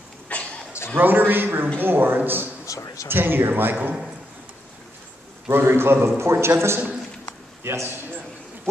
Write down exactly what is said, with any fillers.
Rotary rewards sorry, sorry. tenure, Michael. Rotary Club of Port Jefferson? Yes.